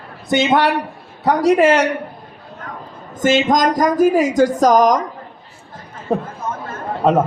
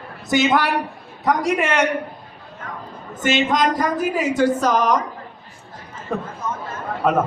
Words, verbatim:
สี่พันครั้งที่หนึ่งสี่พันครั้งที่หนึ่งจุดสองอ๋อเหรอ